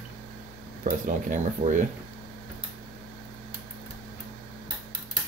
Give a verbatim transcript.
Press it on camera for you.